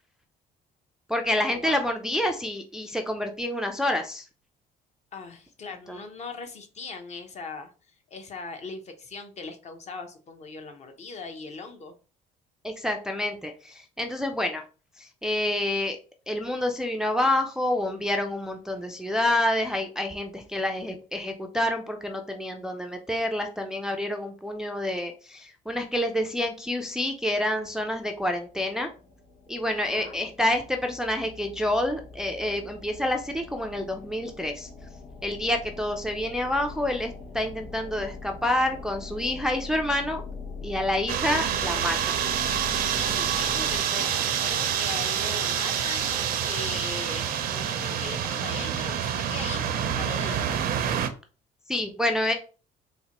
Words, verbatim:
Porque la gente la mordía y, y se convertía en unas horas. Ay, claro, no, Entonces, no resistían esa, esa, la infección que les causaba, supongo yo, la mordida y el hongo. exactamente. Entonces, bueno, eh, el mundo se vino abajo, bombearon un montón de ciudades, hay, hay gentes que las eje- ejecutaron porque no tenían dónde meterlas, también abrieron un puño de unas que les decían Q C, que eran zonas de cuarentena. Y bueno, eh, Ajá. está este personaje que Joel, eh, eh, empieza la serie como en el dos mil tres. El día que todo se viene abajo, él está intentando de escapar con su hija y su hermano, y a la hija la matan. Sí, eso recuerdo. Recuerdo que a él lo matan, eh, no sé si fue él o a él, pero su propia hija, ¿verdad? Lo hizo. Sí, bueno, e-